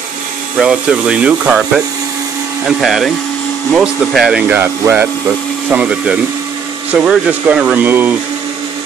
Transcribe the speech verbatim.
relatively new carpet and padding. Most of the padding got wet, but some of it didn't. So we're just going to remove